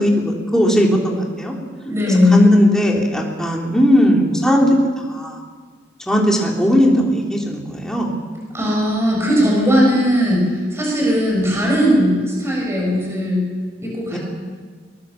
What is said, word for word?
거의 뭐 그 옷을 입었던 것 같아요. 그래서 네. 갔는데 약간 음 사람들이 다 저한테 잘 어울린다고 얘기해 주는 거예요. 아 그전과는 사실은 다른 스타일의 옷을 입고 네. 갔